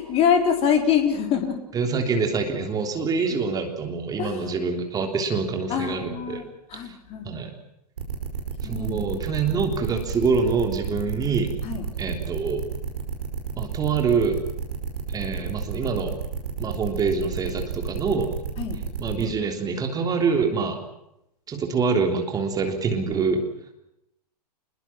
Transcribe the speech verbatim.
意外と最近。最近で最近です。もうそれ以上になると、もう今の自分が変わってしまう可能性があるので、あはい。そのもう去年のくがつ頃の自分に、はい。えっと、まあ、とある、えーまあ、その今の、まあ、ホームページの制作とかの、はい。まあ、ビジネスに関わる、まあ、ちょっととある、まあ、コンサルティング